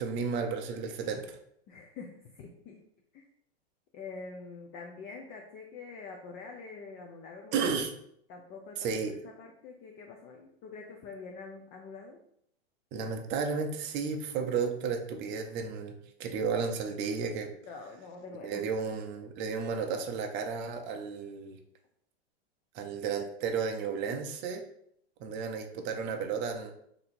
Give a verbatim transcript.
Se mima el Brasil del setenta. Sí. Em, también caché que a Correa le anularon un gol. Tampoco he caché Sí, esa parte. ¿Qué, qué pasó ahí? ¿Tú crees que fue bien anu- anulado? lamentablemente sí, fue producto de la estupidez del querido Alan Saldivia que No, no, de le dio nuevo. un, le dio un manotazo en la cara al, al delantero de Ñublense cuando iban a disputar una pelota.